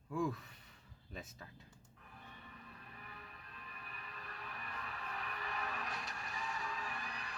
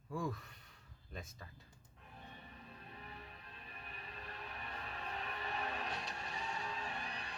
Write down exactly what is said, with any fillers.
Oof, let's start.